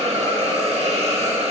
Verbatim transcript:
(no speech)